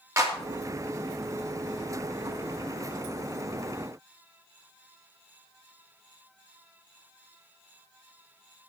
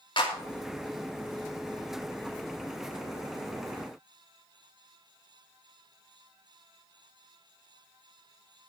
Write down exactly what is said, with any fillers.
(no speech)